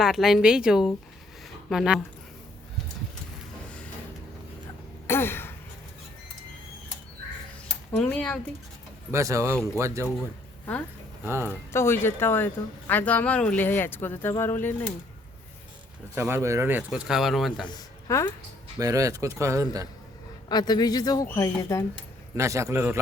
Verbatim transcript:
આટ line બેસી જવું મને ઊંઘ નહીં આવતી બસ હવે ઊંઘવા જ જવું હોય હા હા તો હોઈ જતા હોય તો આ તો અમારું લે હેચકો તો તમારો લે નહીં તમારો બૈરોને હેચકો જ ખાવાનો હોય ને તાન હા બૈરો હેચકો જ ખાવાનો ને તાન આ તો બીજું તો શું ખાઈએ તાન ના શાકના રોટલા